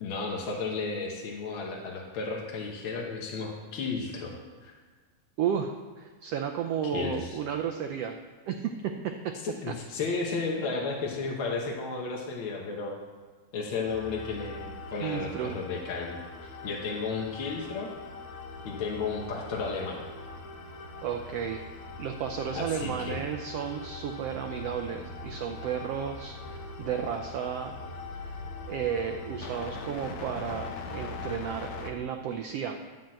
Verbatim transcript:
No, nosotros le decimos a, la- a los perros callejeros, le decimos quiltro. Uh, suena como Kills. una grosería. Sí, sí, sí, la verdad es que sí, parece como grosería, pero ese es el nombre que le ponen a los Quiltro. perros de calle. Yo tengo un quiltro y tengo un pastor alemán. Ok. Los pastores Así alemanes que, son súper amigables y son perros de raza eh, usados como para entrenar en la policía.